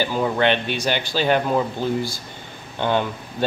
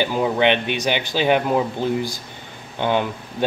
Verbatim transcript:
More red. These actually have more blues um, than